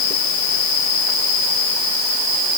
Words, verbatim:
(no speech)